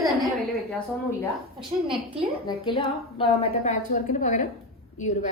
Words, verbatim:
തന്നെ വലിയ വ്യത്യാസമൊന്നുമില്ല. പക്ഷെ നെക്കില് നെക്കില് ആ മറ്റേ പാച്ച് വർക്കിന് പകരം ഈ ഒരു